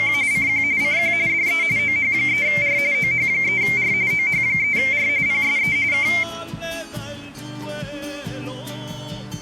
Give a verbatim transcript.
(no speech)